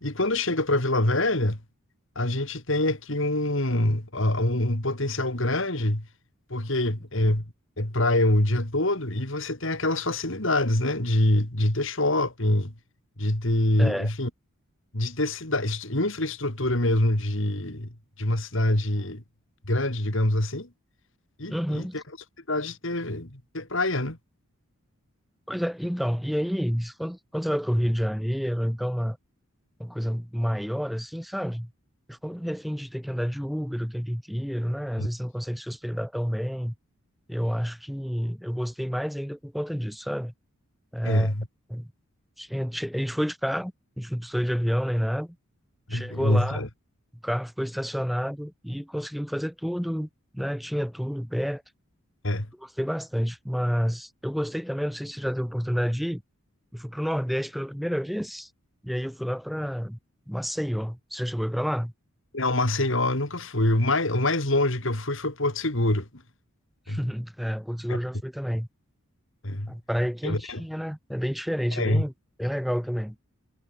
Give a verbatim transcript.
E quando chega para Vila Velha, a gente tem aqui um, a- um potencial grande, porque é, é praia o dia todo, e você tem aquelas facilidades, né? De, de ter shopping, de ter, É, enfim, de ter cidade, infraestrutura mesmo de, de uma cidade grande, digamos assim, e, e uhum. ter a possibilidade de ter, de ter praia, né? Pois é, então, e aí, quando, quando você vai para o Rio de Janeiro, então uma, uma coisa maior assim, sabe? Eu fico muito refém de ter que andar de Uber o tempo inteiro, né? Às vezes você não consegue se hospedar tão bem. Eu acho que eu gostei mais ainda por conta disso, sabe? É, A gente a gente foi de carro, a gente não precisou ir de avião nem nada. Chegou lá, exato. o carro ficou estacionado e conseguimos fazer tudo, né? Tinha tudo perto. É. Eu gostei bastante, mas eu gostei também, não sei se você já teve oportunidade de ir, eu fui para o Nordeste pela primeira vez, e aí eu fui lá para Maceió. Você já chegou aí para lá? Não, Maceió eu nunca fui. O mais, o mais longe que eu fui foi Porto Seguro. É, Porto Seguro eu já fui também. A praia é quentinha, né? É bem diferente, é É, bem, bem legal também.